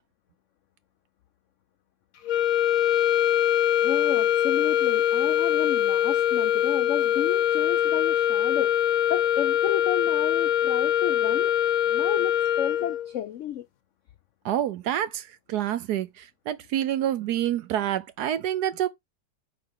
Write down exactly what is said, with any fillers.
Oh, absolutely. I had one last month, you know, I was being chased by a shadow, but every time I tried to run, my legs felt like jelly. Oh, that's classic. That feeling of being trapped. I think that's a